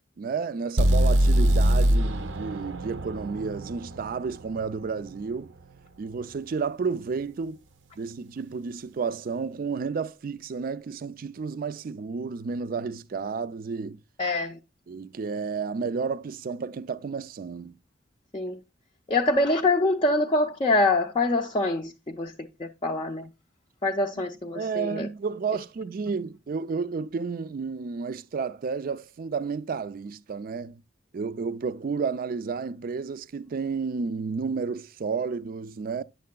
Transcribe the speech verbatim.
né, nessa volatilidade de, de economias instáveis como é a do Brasil, e você tirar proveito desse tipo de situação com renda fixa, né, que são títulos mais seguros, menos arriscados e, É, e que é a melhor opção para quem está começando. sim. Eu acabei nem perguntando qual que é a- quais ações, se você quiser falar, né? Quais ações que você. É, eu gosto de. Eu, eu, eu tenho um- uma estratégia fundamentalista, né? Eu, eu procuro analisar empresas que têm números sólidos, né?